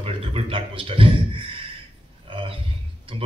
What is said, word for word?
triple block booster ತುಂಬ